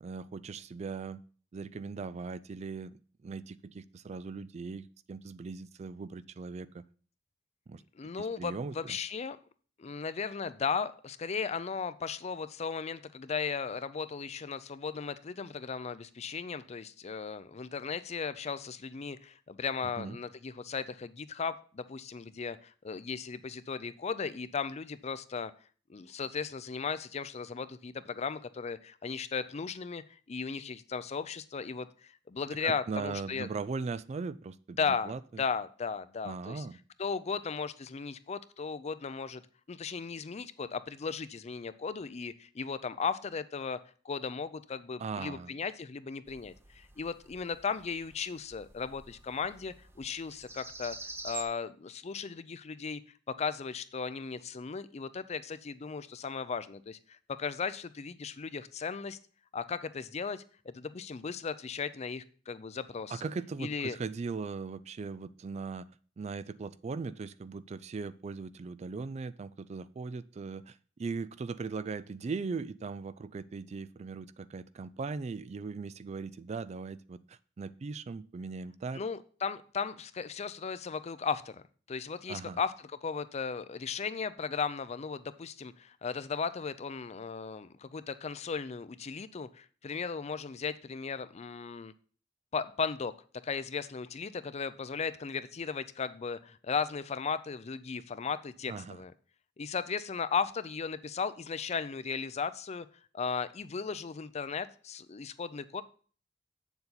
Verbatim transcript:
э, хочешь себя зарекомендовать или найти каких-то сразу людей, с кем-то сблизиться, выбрать человека? Может, какие-то Ну, во приемы у тебя? вообще, наверное, да. Скорее, оно пошло вот с того момента, когда я работал еще над свободным и открытым программным обеспечением. То есть, э, в интернете общался с людьми э, прямо Мгм. на таких вот сайтах, как GitHub, допустим, где, э, есть репозитории кода, и там люди просто, м, соответственно, занимаются тем, что разрабатывают какие-то программы, которые они считают нужными, и у них есть там сообщество. И вот Это благодаря как, тому, на что я добровольной основе, просто без Да, оплаты? да, да, да. То есть А, кто угодно может изменить код, кто угодно может, ну, точнее, не изменить код, а предложить изменения коду, и его там авторы этого кода могут как бы либо а, принять их, либо не принять. И вот именно там я и учился работать в команде, учился как-то а, слушать других людей, показывать, что они мне ценны. И вот это, я, кстати, и думаю, что самое важное. То есть показать, что ты видишь в людях ценность. А как это сделать? Это, допустим, быстро отвечать на их как бы а запросы. как это вот Или происходило вообще вот на на этой платформе? То есть как будто все пользователи удаленные, там кто-то заходит, э, и кто-то предлагает идею, и там вокруг этой идеи формируется какая-то компания, и вы вместе говорите: "Да, давайте вот напишем, поменяем так". Ну, там там все строится вокруг автора. То есть вот есть ка Ага. автор какого-то решения программного, ну вот, допустим, э, разрабатывает он, э, какую-то консольную утилиту. К примеру, можем взять пример, м, па Pandoc. Такая известная утилита, которая позволяет конвертировать как бы разные форматы в другие форматы Ага. текстовые. И, соответственно, автор ее написал, изначальную реализацию, а, и выложил в интернет с исходный код.